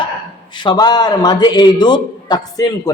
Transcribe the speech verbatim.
সবার মাঝে এই দুধ তাকসিম করে